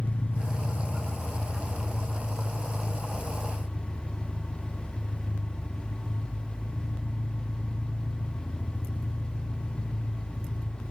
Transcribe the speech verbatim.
(no speech)